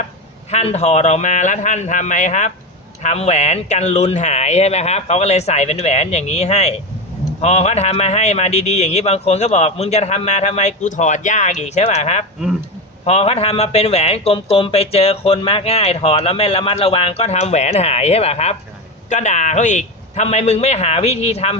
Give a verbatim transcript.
ท่านถอดออกมาแล้วท่านทำไมครับทำแหวนกันรุนหายใช่ไหมครับเขาก็เลยใส่เป็นแหวนอย่างนี้ให้พอเขาทำมาให้มาดีๆอย่างนี้บางคนก็บอกมึงจะทำมาทำไมกูถอดยากอีกใช่ป่ะครับพอเขาทำมาเป็นแหวนกลมๆไปเจอคนมักง่ายถอดแล้วไม่ระมัดระวังก็ทำแหวนหายใช่ป่ะครับก็ด่าเขาอีกทำไมมึงไม่หาวิธีทำ